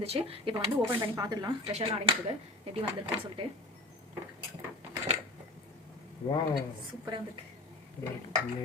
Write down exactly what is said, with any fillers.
இருந்துச்சு. இப்போ வந்து ஓப்பன் பண்ணி பார்த்துடலாம் ஸ்பெஷல் ஆடிங்ஸுக்கு எப்படி வந்திருக்குன்னு சொல்லிட்டு. வாவ் சூப்பராக வந்திருக்கு.